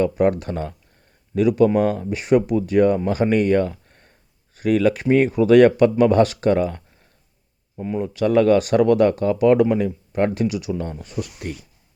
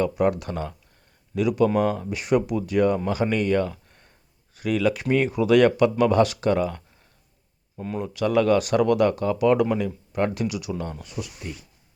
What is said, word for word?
ಪ್ರಾರ್ಥನ. ನಿರುಪಮ, ವಿಶ್ವಪೂಜ್ಯ, ಮಹನೀಯ ಶ್ರೀ ಲಕ್ಷ್ಮೀ హృదయ పద్మభాస్కర మమ్మల్ని చల్లగా సర్వదా కాపాడుమని ప్రార్థించుచున్నాను. సుస్థి.